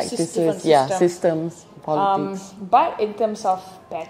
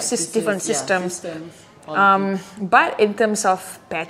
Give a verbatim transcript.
different yeah, system. systems. Um, but in terms of pet